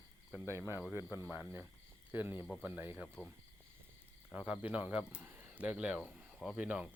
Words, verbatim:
เป็นได้มากกว่าขึ้นปันหมานเนี่ยขึ้นนี่บ่ปันไหนครับผมเอาครับพี่น้องครับเลิกแล้วขอพี่น้อง